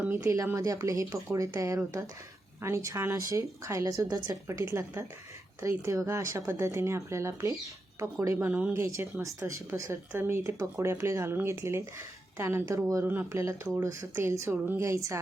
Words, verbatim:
कमी तेलामध्ये आपले हे पकोडे तयार होतात आणि छान असे खायलासुद्धा चटपटीत लागतात। तर इथे बघा अशा पद्धतीने आपल्याला आपले पकोडे बनवून घ्यायचे आहेत मस्त असे पसरत। तर मी इथे पकोडे आपले घालून घेतलेले आहेत। त्यानंतर वरून आपल्याला थोडंसं तेल सोडून घ्यायचं